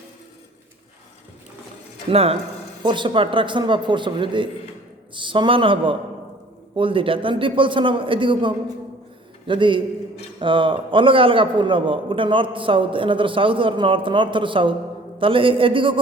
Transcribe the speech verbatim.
ना force of attraction बा force of जदि समान हम पोल दुटा तो रिपल्सन हम ए दिगक हम जदि अलग अलग पोल हम गोटे नॉर्थ साउथ एनादर साउथ और नॉर्थ नॉर्थ और साउथ ताले ए दिगक